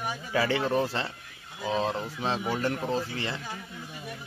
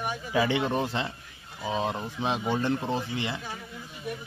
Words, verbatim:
Teddy cross है और उसमें गोल्डन क्रॉस भी है।